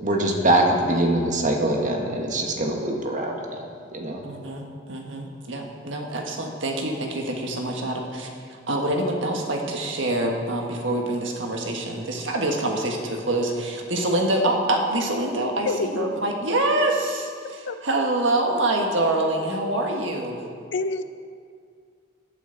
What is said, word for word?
we're just back at the beginning of the cycle again, and it's just going to loop around again, you know? Mm-hmm, mm-hmm. Yeah, no, excellent. Thank you, thank you, thank you so much, Adam. Uh, would anyone else like to share um, before we bring this conversation, this fabulous conversation to a close? Lisa Lindo, oh, uh, Lisa Lindo, I see your mic. Yes! Hello, my darling. How are you?